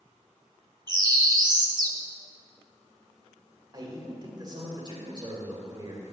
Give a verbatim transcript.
I even think that some of the trees are a little weird.